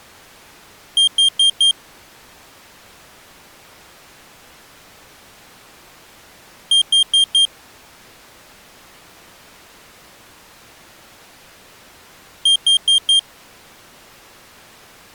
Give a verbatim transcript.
(no speech)